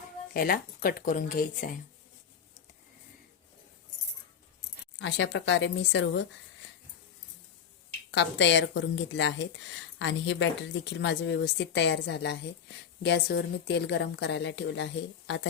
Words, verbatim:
याला कट करून घ्यायचं आहे। अशा प्रकारे मी सर्व काप तयार करून घेतले आहेत आणि हे बॅटर देखील माझं व्यवस्थित तयार झालं आहे। गॅसवर मी तेल गरम करायला ठेवलं आहे। आता